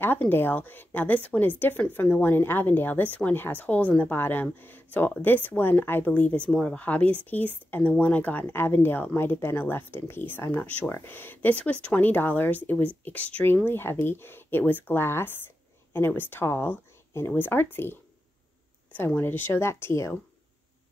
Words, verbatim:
Avondale. Now this one is different from the one in Avondale. This one has holes in the bottom. So this one I believe is more of a hobbyist piece, and the one I got in Avondale might have been a left-in piece. I'm not sure. This was twenty dollars. It was extremely heavy. It was glass, and it was tall, and it was artsy. So I wanted to show that to you.